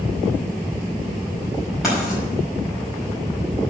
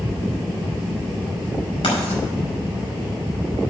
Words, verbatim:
(no speech)